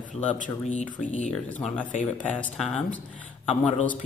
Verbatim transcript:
I've loved to read for years. It's one of my favorite pastimes. I'm one of those people